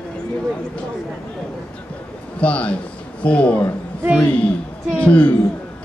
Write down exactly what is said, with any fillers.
Five, four, three, two,